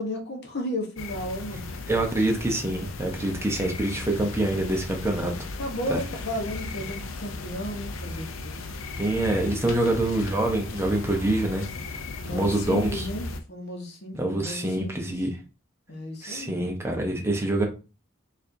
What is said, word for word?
Eu nem acompanhei o final, mano. Eu acredito que sim. Eu acredito que sim. A Spirit foi campeã ainda desse campeonato. Tá bom, tá, tá valendo que a gente campeão, né? Sim, é, eles são um jogador jovem, jovem prodígio, né? Famoso Donk. Famoso simples. Famoso simples e... É isso aí. Sim, cara, esse jogo